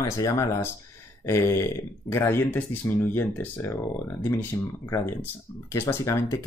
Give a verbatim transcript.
que se llama las eh, gradientes disminuyentes o diminishing gradients, que es básicamente que